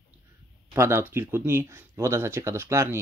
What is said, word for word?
pada od kilku dni, woda zacieka do szklarni.